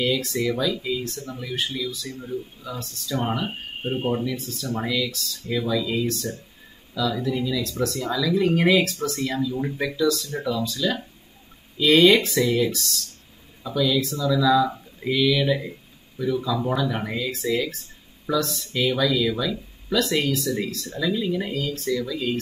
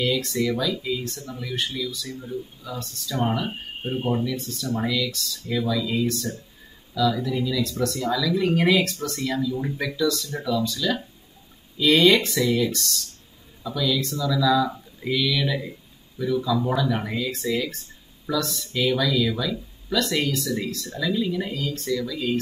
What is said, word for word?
A X, A Y, A Z നമ്മൾ usually use ചെയ്യുന്ന ഒരു സിസ്റ്റമാണ്, ഒരു കോർഡിനേറ്റ് സിസ്റ്റമാണ്. A X, A Y, A Z. ഇതിന് ഇങ്ങനെ എക്സ്പ്രസ് ചെയ്യാം, അല്ലെങ്കിൽ ഇങ്ങനെ എക്സ്പ്രസ് ചെയ്യാം unit വെക്ടേഴ്സിന്റെ ടേംസിൽ A X, A X. അപ്പോൾ A X എന്ന് പറയുന്ന എയുടെ ഒരു കമ്പോണന്റ് ആണ് A X, A X plus A Y, A Y plus A Z, A Z. അല്ലെങ്കിൽ ഇങ്ങനെ A X, A Y, A